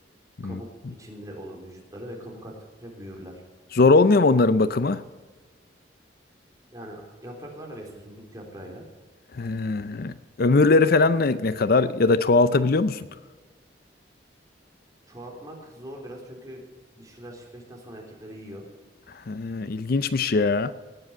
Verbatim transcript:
Hmm. Kabuk içinde olur vücutları ve kabuk attıkça büyürler. Zor olmuyor mu onların bakımı? Yani yapraklarla besliyorsun, dut yaprağıyla. He. Ömürleri falan ne, ne kadar ya da çoğaltabiliyor musun? Çoğaltmak zor biraz çünkü dişiler çiftleştikten sonra erkekleri yiyor. He, ilginçmiş ya.